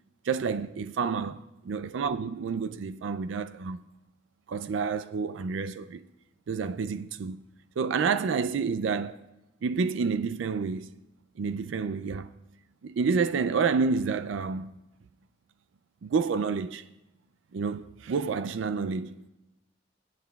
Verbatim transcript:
Just like a farmer, you know, a farmer won't won't go to the farm without um, cutlass, hoe, and the rest of it. Those are basic tools. So another thing I see is that repeat in a different ways. In a different way, yeah. In this extent, what I mean is that um, go for knowledge. You know, go for additional knowledge.